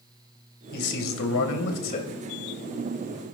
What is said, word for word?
He seizes the rod and lifts it.